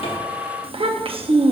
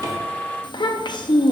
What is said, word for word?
Puppy.